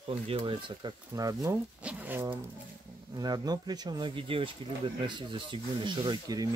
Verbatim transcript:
Он делается как на одну, на одно плечо. Многие девочки любят носить, застегнули широкий ремень.